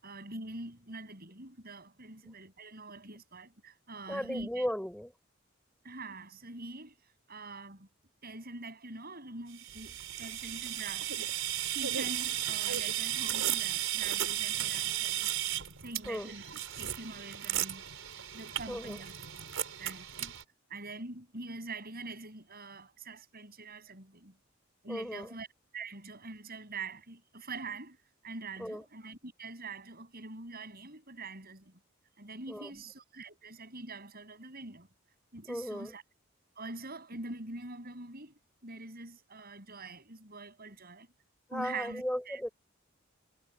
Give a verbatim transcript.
uh, dean, not the dean, the principal. I don't know what he's called. Uh, Uh, the he glue only. Huh, so he uh, tells him that you know remove tells him to Bra- he, he sends uh, letters home to Bra- Bravius and Ferrari saying that you know take him away from the company of Rancho. And then he was writing a resign uh, suspension or something letter for Rancho and so that Farhan and Raju, and then he tells Raju, okay, remove your name, you put Rancho's name, and then he feels so helpless that he jumps out of the window, which is so sad. Also, in the beginning of the movie, there is this uh, Joy, this boy called Joy, who Uh, hangs he also did.